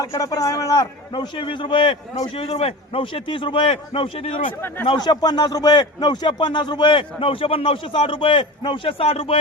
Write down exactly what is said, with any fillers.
पर्यंत मिळणार नऊशे वीस रुपये नऊशे वीस रुपये नऊशे तीस रुपये नऊशे तीस रुपये नऊशे पन्नास रुपये नऊशे पन्नास रुपये नऊशे पण नऊशे साठ रुपये नऊशे साठ रुपये